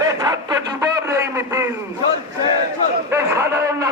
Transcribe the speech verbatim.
ছাত্র যুবক এই মিছিল সাধারণ